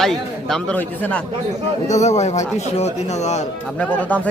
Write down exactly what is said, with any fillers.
ভাই দাম তো হইতেছে না, এটা ভাই ভাই তিনশো তিন হাজার। আপনি কত দাম